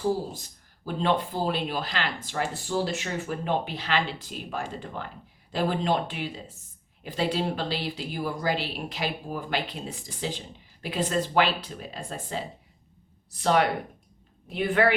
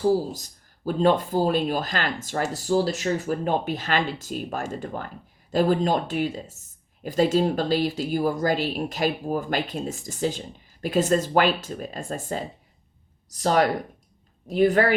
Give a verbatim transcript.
tools would not fall in your hands, right? The sword of truth would not be handed to you by the divine. They would not do this if they didn't believe that you were ready and capable of making this decision, because there's weight to it, as I said. So you're very